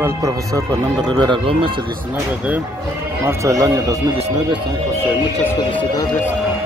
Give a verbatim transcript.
El profesor Fernando Rivera Gómez, el diecinueve de marzo del año dos mil diecinueve. San José, muchas felicidades.